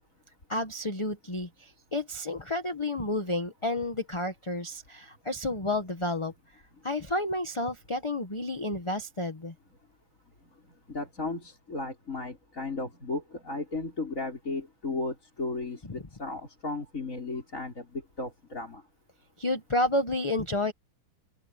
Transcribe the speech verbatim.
Absolutely. It's incredibly moving, and the characters are so well developed. I find myself getting really invested. That sounds like my kind of book. I tend to gravitate towards stories with so- strong female leads and a bit of drama. You'd probably enjoy